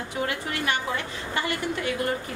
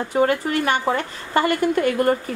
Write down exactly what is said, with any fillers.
চোরাচুরি না করে তাহলে কিন্তু এগুলোর